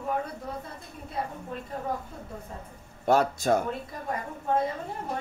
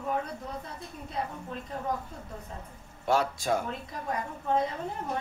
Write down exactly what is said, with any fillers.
বড় দোষ আছে, কিন্তু এখন পরীক্ষা রক্ত দোষ আছে। আচ্ছা, পরীক্ষা এখন করা যাবে না।